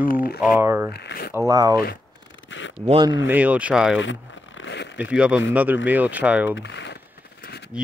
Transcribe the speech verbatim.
you are allowed one male child. If you have another male child,